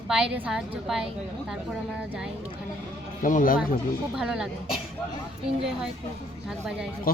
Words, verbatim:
বাইরে সাহায্য পাই, তারপর আমরা যাই ওখানে। কেমন লাগে? খুব ভালো লাগে, এনজয় হয় খুব, ঢাক বাজায়।